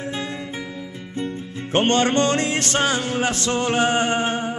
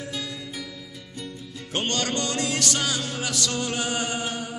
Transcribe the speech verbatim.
como armonizan las olas.